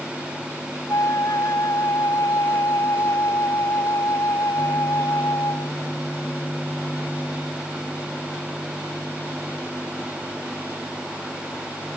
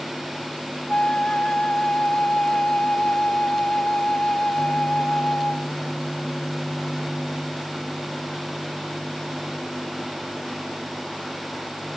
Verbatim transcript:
(no speech)